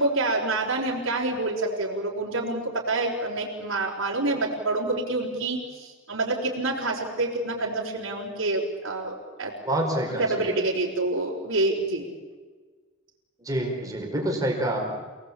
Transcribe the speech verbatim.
वो क्या नादान है, हम क्या ही बोल सकते हैं। वो लोग जब उनको पता है, नहीं मा, मालूम है बड़ों को भी कि उनकी मतलब कितना खा सकते हैं, कितना कंजम्पशन है उनके बहुत सही कहा, जी। कैपेबिलिटी के लिए, तो ये जी। जी, जी, बिल्कुल सही कहा।